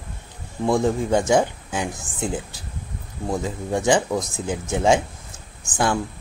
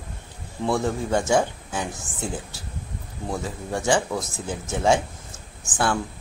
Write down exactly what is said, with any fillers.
Moulvibazar and Sylhet. Moulvibazar ও সিলেট জেলায় সাম